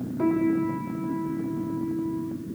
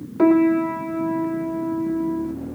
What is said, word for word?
(no speech)